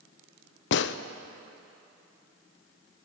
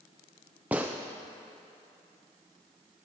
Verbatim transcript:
(no speech)